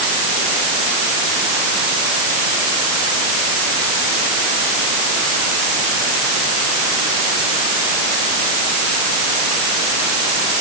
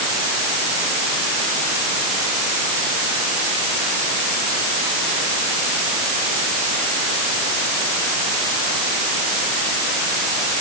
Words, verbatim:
(no speech)